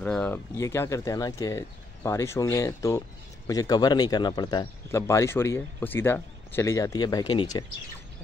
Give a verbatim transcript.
और ये क्या करते हैं ना कि बारिश होंगे तो मुझे कवर नहीं करना पड़ता है, मतलब बारिश हो रही है वो सीधा चली जाती है बह के नीचे।